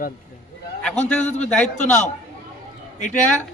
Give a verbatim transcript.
এখন থেকে যদি তুমি দায়িত্ব নাও, এটা